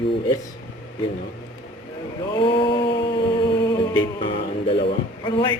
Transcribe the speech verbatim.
U S, yun no. Update na ang dalawa.